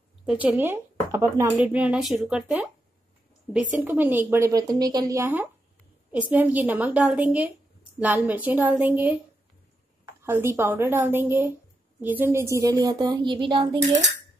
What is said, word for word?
तो चलिए अब अपना आमलेट बनाना शुरू करते हैं। बेसन को मैंने एक बड़े बर्तन में कर लिया है। इसमें हम ये नमक डाल देंगे, लाल मिर्चें डाल देंगे, हल्दी पाउडर डाल देंगे, ये जो हमने जीरा लिया था ये भी डाल देंगे